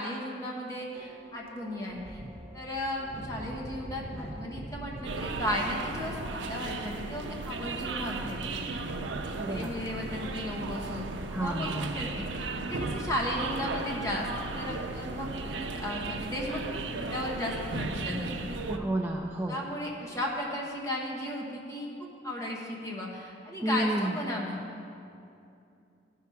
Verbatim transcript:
शालेय जीवनामध्ये आठवणी आहे. तर शालेय जीवनात आठवणीतलं म्हटलं तर गाण्याचे दिवस मला वाटतं तेव्हा मी आवर्जून म्हणते. पुढे मेरे वतन के लोगों सो हां. ते कसं शालेय जीवनामध्ये जास्त तर मग अ, देशभक्ती गीतावर जास्त भर दिला जातो. हो ना. हो. त्यामुळे अशा प्रकारची गाणी जी होती ती खूप आवडायची तेव्हा आणि गायचो हं. पण आम्ही.